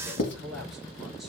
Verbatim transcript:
that collapsed onto